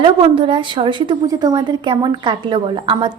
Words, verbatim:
Hello বন্ধুরা, সরস্বতী পুজো তোমাদের কেমন কাটলো বলো। আমার